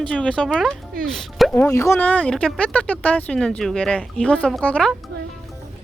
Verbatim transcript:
지우개 써볼래? 응. 어 이거는 이렇게 뺐다 꼈다 할 수 있는 지우개래. 이거 써볼까 그럼? 응.